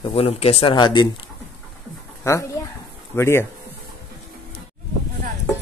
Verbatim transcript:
तो पूनम कैसा रहा दिन? हाँ बढ़िया, बढ़िया।